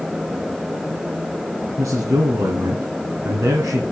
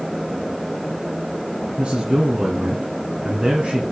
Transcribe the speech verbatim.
Missus Gilroy went, and there she